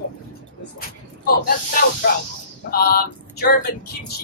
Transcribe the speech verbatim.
Oh, that, that was proud. Um, German kimchi.